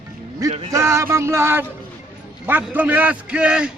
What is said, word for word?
মিথ্যা মামলার মাধ্যমে আজকে